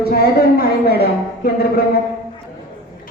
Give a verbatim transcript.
छायाधर Mane madam केंद्र प्रमुख